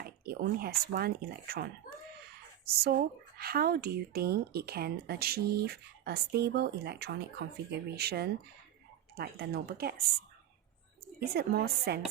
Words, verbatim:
it only has one electron. So how do you think it can achieve a stable electronic configuration like the noble gas? Is it more sensitive